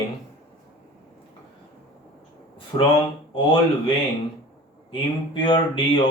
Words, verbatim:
from all vain impure deeds